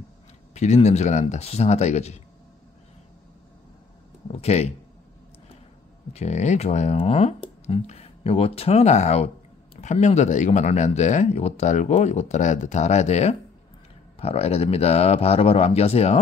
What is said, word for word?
비린 냄새가 난다. 수상하다 이거지. 오케이. 오케이, 좋아요. 음, 요거 turn out. 판명되다. 이것만 알면 안 돼. 요것도 알고, 요것도 알아야 돼. 다 알아야 돼. 바로 알아야 됩니다. 바로바로 암기하세요.